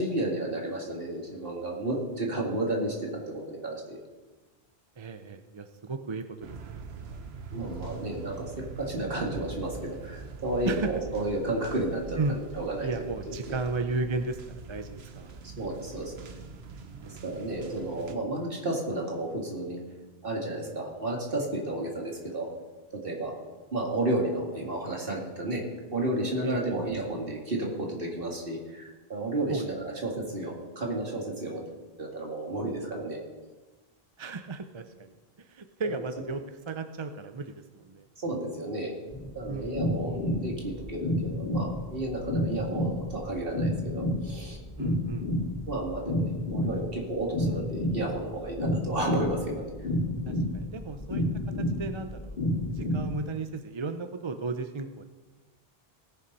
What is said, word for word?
シビアにはなりましたね、自分がも時間無駄にしてたってことに関して。ええええ、いや、すごくいいことですね。まあまあね、なんかせっかちな感じもしますけど、とはいえもうそういう感覚になっちゃったんでしょうがないいや、というもう時ことですね。間は有限ですから、大事に使わないと。そうですそうです。ですからね、その、まあ、マルチタスクなんかも普通にあるじゃないですか。マルチタスク言ったら大げさですけど、例えば、まあ、お料理の今お話しされてたね、お料理しながらでもイヤホンで聞いとくことできますし、お料理しながらそうですね。小説読む、紙の小説読むってなったらもう無理ですからね。確かに。手がまず両手塞がっちゃうから無理ですもんね。そうですよね。なので、イヤホンで聞いとけるっていうのは、まあ、家の中でもイヤホンとは限らないですけど、うんうん。まあまあ、でもね、お料理も結構音するんで、イヤホンの方がいいかなとは思いますけどね。確かに。でもそういった形でなんだろう、時間を無駄にせず、いろんなことを同時進行で